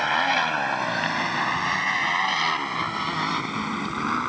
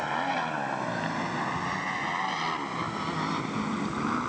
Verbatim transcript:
(no speech)